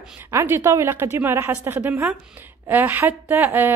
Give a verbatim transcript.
عندي طاولة قديمة راح استخدمها حتى